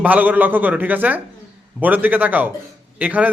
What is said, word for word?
ভালো করে লক্ষ্য করো, ঠিক আছে? বোর্ডের দিকে তাকাও। এখানে